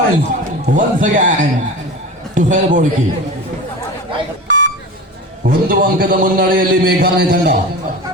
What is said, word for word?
once again to Helborki. ಒಂದು ಅಂಕದ ಮುನ್ನಡೆಯಲ್ಲಿ ಮೇಘಾಲಯ ತಂಡ